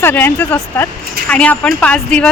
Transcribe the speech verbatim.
सगळ्यांचेच असतात आणि आपण पाच दिवस